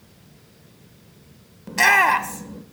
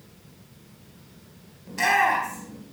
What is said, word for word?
Ass!